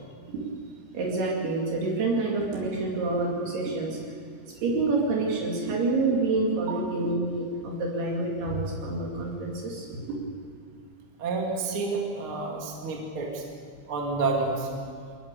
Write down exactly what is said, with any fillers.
Exactly, it's a different kind of connection to our possessions. Speaking of connections, have you been following any of the climate towns uh, conferences? I have seen uh, snippets on the news.